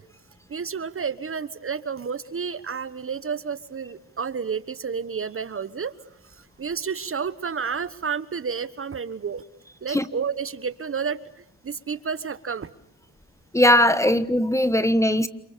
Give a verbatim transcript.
We used to go for everyone's like uh, mostly our village was was with all relatives only nearby houses. We used to shout from our farm to their farm and go. Like, oh, they should get to know that these peoples have come. Yeah, it would be very nice.